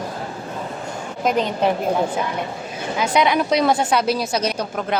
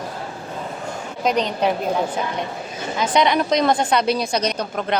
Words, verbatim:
Pwedeng interview lang saglit. Uh, sir, ano po yung masasabi niyo sa ganitong programa?